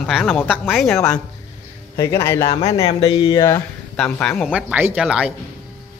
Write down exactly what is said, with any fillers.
khoảng là một tấc mấy nha các bạn. Thì cái này là mấy anh em đi tầm khoảng một mét bảy trở lại